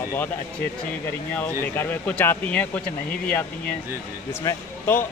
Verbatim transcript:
बहुत अच्छी अच्छी करी हैं और बेकार कुछ आती हैं, कुछ नहीं भी आती हैं, जिसमें तो